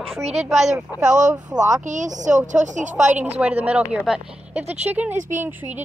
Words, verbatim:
treated by their fellow flockies. So Toasty's fighting his way to the middle here, but if the chicken is being treated